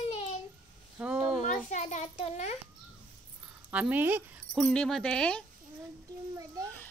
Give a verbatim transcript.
हो आम्ही कुंडीमध्ये